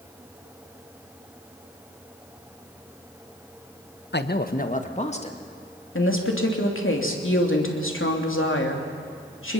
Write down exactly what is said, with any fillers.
I know of no other Boston. In this particular case, yielding to his strong desire, she